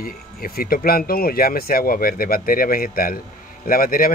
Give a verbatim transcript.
El fitoplancton, o llámese agua verde, bacteria vegetal. La bacteria